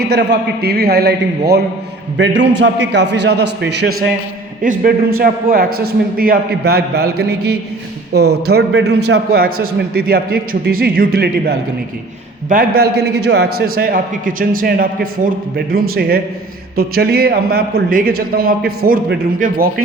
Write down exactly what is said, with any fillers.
की तरफ आपकी टीवी हाईलाइटिंग वॉल। बेडरूम्स आपके काफ़ी ज़्यादा स्पेशियस हैं। इस बेडरूम से आपको एक्सेस मिलती है आपकी बैक बालकनी की। थर्ड बेडरूम से आपको एक्सेस मिलती थी आपकी एक छोटी सी यूटिलिटी बालकनी की। बैक बालकनी की जो एक्सेस है आपकी किचन से एंड आपके फोर्थ बेडरूम से है। तो चलिए अब मैं आपको लेके चलता हूँ आपके फोर्थ बेडरूम के वॉकिंग